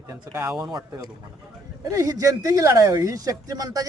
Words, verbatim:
त्यांचं काय आव्हान वाटतंय का तुम्हाला? अरे ही जनतेची लढाई होय, ही शक्तिमंताची